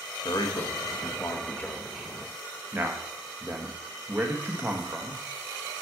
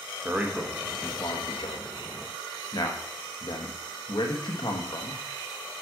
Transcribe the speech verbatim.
Very good, replied the judge. Now, then, where did you come from?